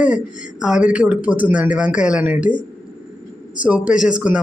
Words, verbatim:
ఆవిరికి ఉడికిపోతుందండి వంకాయలు అనేవి. సో ఉప్పు వేసేసుకుందాం.